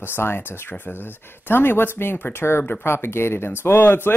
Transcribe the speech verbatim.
a scientist or a physicist. Tell me what's being perturbed or propagated in... Well, it's